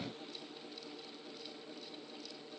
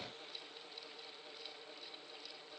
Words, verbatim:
(no speech)